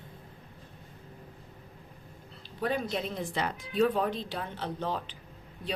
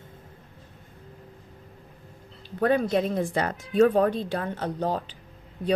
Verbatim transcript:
What I'm getting is that you've already done a lot.